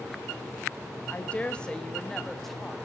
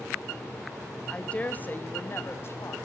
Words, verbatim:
I dare say you were never taught.